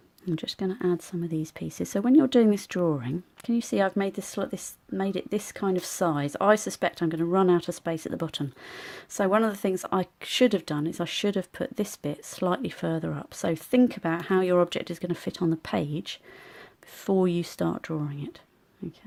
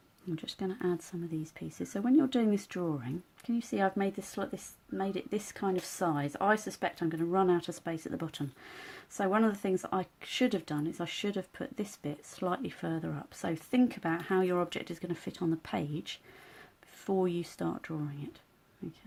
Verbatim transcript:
I'm just going to add some of these pieces. So when you're doing this drawing, can you see I've made this, this made it this kind of size? I suspect I'm going to run out of space at the bottom. So one of the things I should have done is I should have put this bit slightly further up. So think about how your object is going to fit on the page before you start drawing it. Okay.